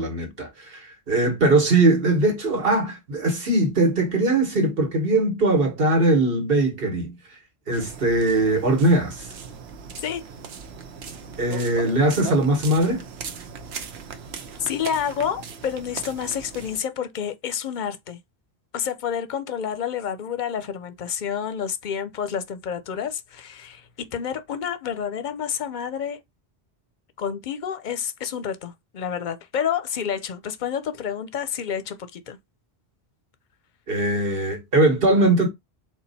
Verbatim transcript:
la neta. Eh, pero sí, de, de hecho, ah, sí, te, te quería decir, porque vi en tu avatar el bakery, este, horneas. Sí. Eh, ¿le haces a la masa madre? Sí le hago, pero necesito más experiencia porque es un arte. O sea, poder controlar la levadura, la fermentación, los tiempos, las temperaturas y tener una verdadera masa madre contigo es, es un reto, la verdad. Pero sí le he hecho. Respondiendo a tu pregunta, sí le he hecho poquito. Eh, eventualmente